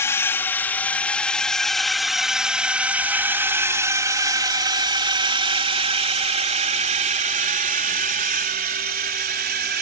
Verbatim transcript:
(no speech)